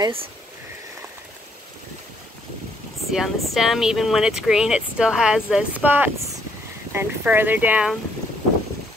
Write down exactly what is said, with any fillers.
See on the stem, even when it's green, it still has those spots, and further down